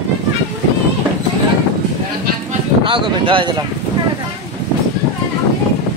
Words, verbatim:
Tahu ke benda aja lah.